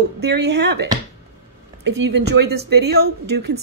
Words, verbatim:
there you have it. If you've enjoyed this video, do consider